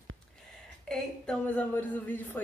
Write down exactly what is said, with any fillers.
Então, meus amores, o vídeo foi